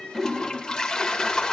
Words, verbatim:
(no speech)